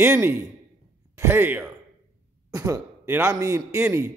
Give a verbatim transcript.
any pair, and I mean any